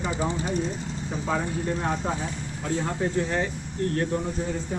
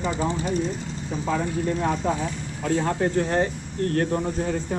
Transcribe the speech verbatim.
का गांव है, ये चंपारण जिले में आता है। और यहाँ पे जो है ये दोनों जो है रिश्ते